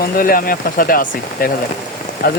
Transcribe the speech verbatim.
বন্ধ হলে আমি আপনার সাথে আসি, দেখা যাক।